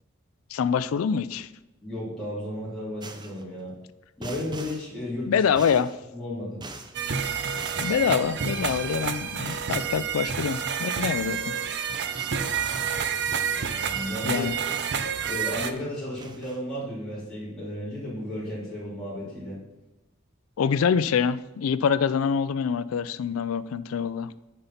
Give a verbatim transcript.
Sen başvurdun mu hiç? Yok daha o zamana kadar başlayalım ya. Ya benim böyle hiç e, yurt bedava ya. Olmadı. Bedava. Bedava diye ben tak tak başvuruyorum. Bedava zaten. Yani, yani e, Amerika'da çalışma planım vardı üniversiteye gitmeden önce de bu work and travel muhabbetiyle. O güzel bir şey ya. İyi para kazanan oldu benim arkadaşlarımdan work and travel'da.